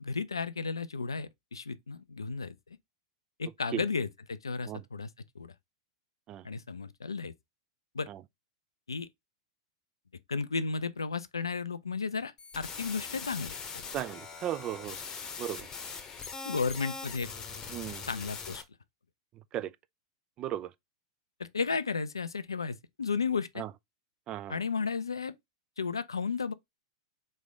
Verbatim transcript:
घरी तयार केलेला चिवडा आहे पिशवीतनं घेऊन जायचंय. एक ओके. कागद घ्यायचा त्याच्यावर असा हां. थोडासा चिवडा हां. आणि समोरच्याला द्यायचं. बरं हां. ही डेक्कन क्वीनमध्ये प्रवास करणारे लोक म्हणजे जरा आर्थिकदृष्ट्या चांगले. चांगले. हो, हो, हो. बरोबर. गव्हर्नमेंटमध्ये हं. चांगल्या पोस्टला. करेक्ट. बरोबर. तर ते काय करायचे असे ठेवायचे. जुनी गोष्ट आहे. हां. हां, हां. आणि म्हणायचे, "चिवडा खाऊन तर बघ."